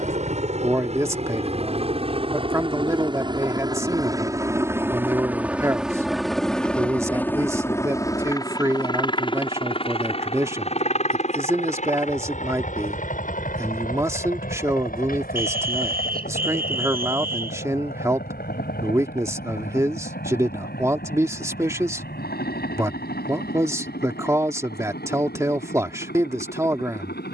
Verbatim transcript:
more dissipated one, but from the little that they had seen of it when they were in Paris, it was at least a bit too free and unconventional for their tradition. It isn't as bad as it might be, and you mustn't show a gloomy face tonight. The strength of her mouth and chin helped the weakness of his. She did not want to be suspicious, but what was the cause of that telltale flush? Read this telegram.